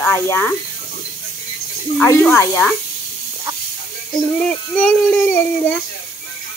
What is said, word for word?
Ayah? Are you Ayah?